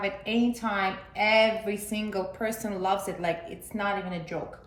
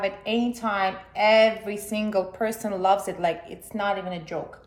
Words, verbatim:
it anytime. Every single person loves it. Like, it's not even a joke.